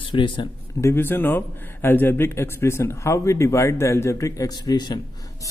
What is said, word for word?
expression. Division of algebraic expression. How we divide the algebraic expression?